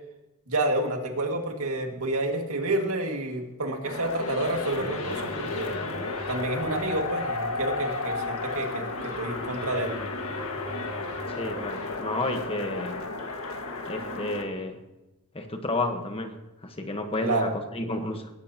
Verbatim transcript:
Ya de una, te cuelgo porque voy a ir a escribirle y por más que sea tratar de resolver las cosas porque también es un amigo, pues, y no quiero que, que sienta que, que, que estoy en contra de él. Sí, pues, no, y que este es tu trabajo también, así que no puedes dejar Claro. cosas inconclusas.